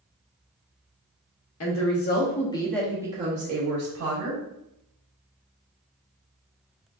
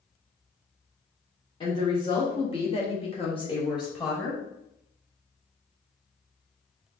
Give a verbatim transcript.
And the result will be that he becomes a worse potter?